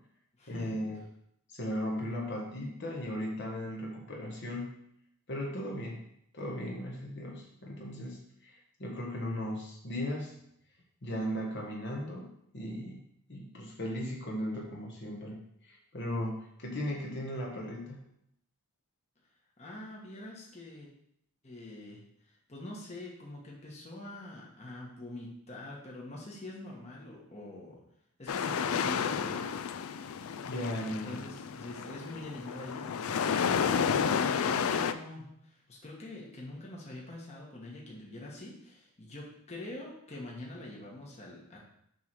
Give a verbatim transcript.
Eh, se le rompió la patita y ahorita anda en recuperación, pero todo bien, todo bien, gracias a Dios. Entonces, yo creo que en unos días ya anda caminando y, y pues feliz y contento como siempre. Pero, ¿qué tiene, qué tiene la perrita? Ah, vieras que, eh, pues no sé, como que empezó a, a vomitar, pero no sé si es normal o, o- es que se pone muy roja. Ya, Entonces es, es muy delicado ahí porque no, pues creo que, que nunca nos había pasado con ella que anduviera así. Y yo creo que mañana la llevamos al,